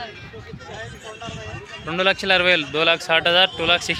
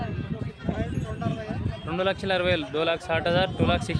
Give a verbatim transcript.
రెండు లక్షల అరవై వేలు దో లాక్ సాठ हजार टू लाख सिक्स